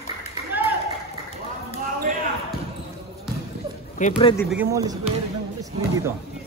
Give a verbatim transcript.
Okay, Fred, bigyan mo ulit sa screen dito.